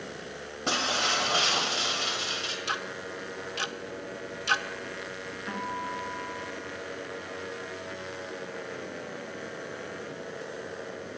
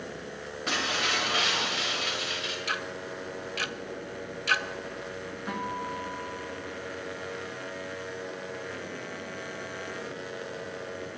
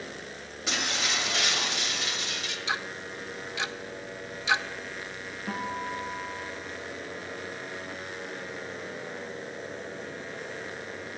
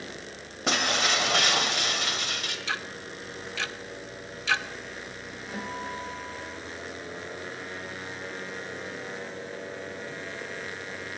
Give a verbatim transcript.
(no speech)